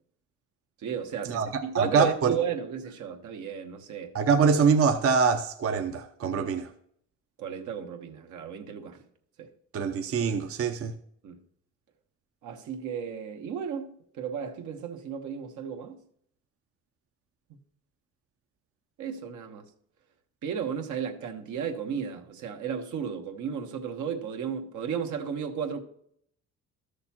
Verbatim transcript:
¿Sí? O sea, No, acá, sesenta y cuatro acá decís, por, bueno, qué sé yo, está bien, no sé. acá por eso mismo gastás cuarenta con propina. cuarenta con propina, claro, veinte lucas. Sí. Treinta y cinco, sí, sí. Mm. Así que, y bueno, pero para, estoy pensando si no pedimos algo más. Eso nada más. Pero vos no sabés la cantidad de comida. O sea, era absurdo. Comimos nosotros dos y podríamos, podríamos haber comido cuatro